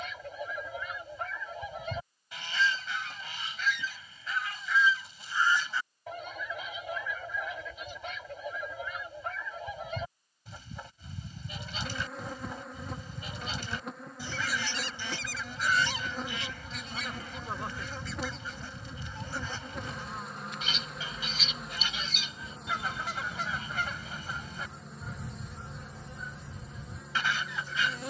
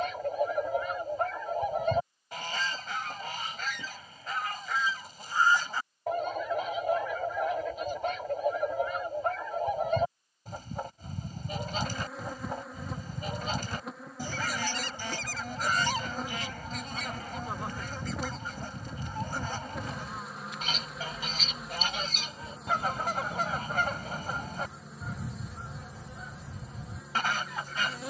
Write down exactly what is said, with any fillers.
(no speech)